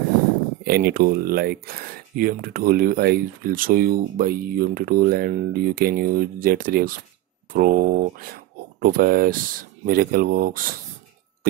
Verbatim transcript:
any tool like U M T tool. I will show you by U M T tool, and you can use Z three X Pro, Octopus, Miraclebox,